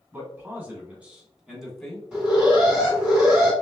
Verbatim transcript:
but positiveness, and to think